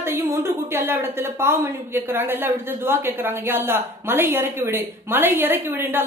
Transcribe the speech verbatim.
எல்லாத்தையும் ஒன்று கூட்டி எல்லா இடத்துல பாவ மன்னிப்பு கேட்கறாங்க, எல்லா இடத்துல துவா கேட்கறாங்க, யா அல்லாஹ் மலை இறக்கி விடு, மலை இறக்கி விடு.